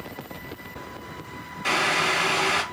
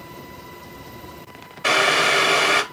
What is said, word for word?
(no speech)